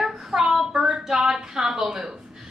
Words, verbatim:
Crawl bird dog combo move.